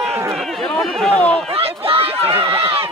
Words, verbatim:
Get on the ball.